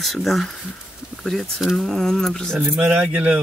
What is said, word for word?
Сюда, в Грецию, но он набрал.